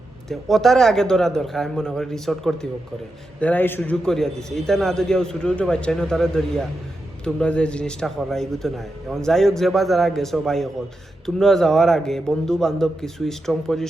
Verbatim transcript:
ওতারে আগে ধরা দরকার আমি মনে করি রিসোর্ট কর্তৃপক্ষ করে যারা এই সুযোগ করিয়া দিছে এটা না যদি ছোটো ছোটো বাচ্চা নো তারা ধরিয়া তোমরা যে জিনিসটা করা এগুলো নাই এখন যাই হোক যেবা যারা গেছো ভাই হল তোমরা যাওয়ার আগে বন্ধু বান্ধব কিছু স্ট্রং পজিশন